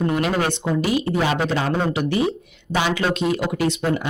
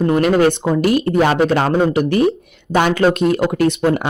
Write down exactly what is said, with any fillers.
నూనెను వేసుకోండి. ఇది యాభై గ్రాములు ఉంటుంది. దాంట్లోకి ఒక టీ స్పూన్